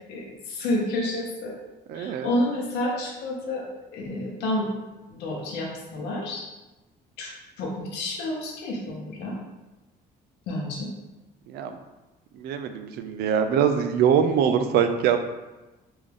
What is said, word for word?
Eee, sığ köşesi. Eee Onu mesela çikolata eee, dan doğru yapsalar çok müthiş bir havuz keyfi olur ya, bence. Ya, bilemedim şimdi ya. Biraz yoğun mu olur sanki ya?